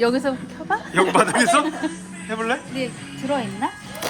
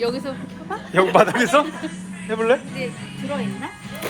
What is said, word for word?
여기서 켜봐? 여기 바닥에서? 해볼래? 근데 들어있나?